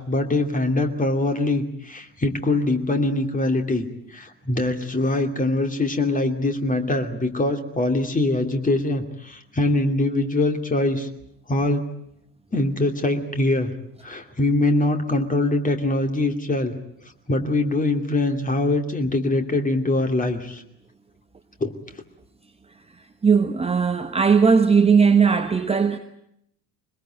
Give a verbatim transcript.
But if handled poorly, it could deepen inequality. That's why conversation like this matter because policy, education, and individual choice all intersect here. We may not control the technology itself, but we do influence how it's integrated into our lives. You, uh, I was reading an article